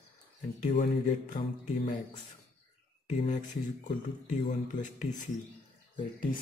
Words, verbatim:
and T one you get from T max. T max is equal to T one plus T C, where T C